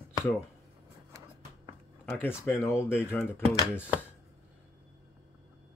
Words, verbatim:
So I can spend all day trying to close this